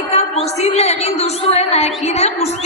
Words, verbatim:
Posible egin duzuen akide guzti